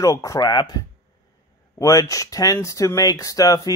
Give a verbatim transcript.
crap, which tends to make stuff